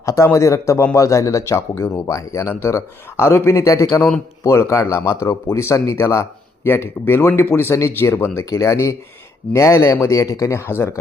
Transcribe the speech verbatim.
हातामध्ये रक्तबंबाळ झालेला चाकू घेऊन उभा आहे। यानंतर आरोपीने त्या ठिकाणाहून पळ काढला, मात्र पोलिसांनी त्याला या ठिक बेलवंडी पोलिसांनी जेरबंद केले आणि न्यायालयामध्ये या ठिकाणी हजर